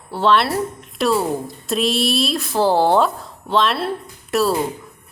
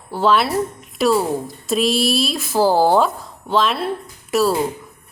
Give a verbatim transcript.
one, two, three, four, one, two.